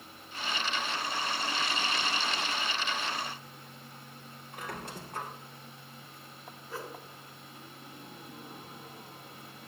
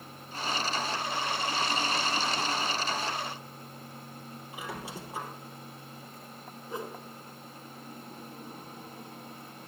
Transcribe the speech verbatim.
(no speech)